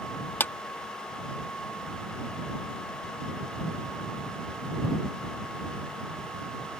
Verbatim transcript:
(no speech)